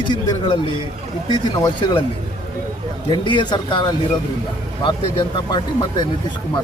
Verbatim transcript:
ಇತ್ತೀಚಿನ ದಿನಗಳಲ್ಲಿ ಇತ್ತೀಚಿನ ವರ್ಷಗಳಲ್ಲಿ ಎನ್ ಡಿ ಎ ಸರ್ಕಾರ ಅಲ್ಲಿರೋದ್ರಿಂದ ಭಾರತೀಯ ಜನತಾ ಪಾರ್ಟಿ ಮತ್ತು ನಿತೀಶ್ ಕುಮಾರ್